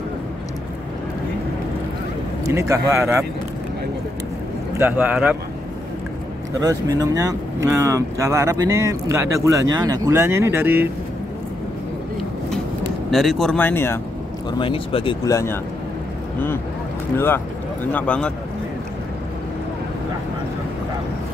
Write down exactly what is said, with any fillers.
Ini kahwa Arab, kahwa Arab. Terus minumnya, nah, kahwa Arab ini nggak ada gulanya. Nah, gulanya ini dari dari kurma ini ya. Kurma ini sebagai gulanya. Hmm, bismillah, enak banget.